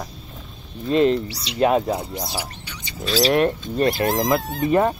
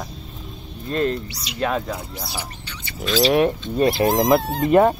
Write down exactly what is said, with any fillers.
ये यहाँ जा गया। हाँ, ये हेलमेट दिया